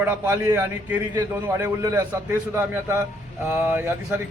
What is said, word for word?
पाली आणि केरी जे दोन वाडे उरलेले असतात ते सुद्धा आम्ही आता या दिवसांनी